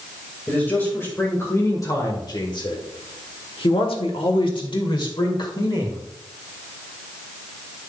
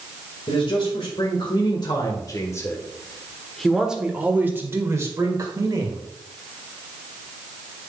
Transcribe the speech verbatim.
It is just for spring cleaning time, Jane said. He wants me always to do his spring cleaning.